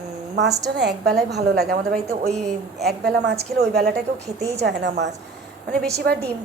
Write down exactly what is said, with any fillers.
মাছটা না একবেলায় ভালো লাগে, আমাদের বাড়িতে ওই একবেলা মাছ খেলে ওই বেলাটাকেও খেতেই চায় না মাছ, মানে বেশিরভাগ ডিম